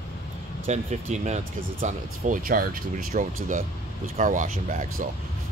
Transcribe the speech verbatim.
ten, fifteen minutes because it's on. It's fully charged because we just drove it to the, the car wash and back. So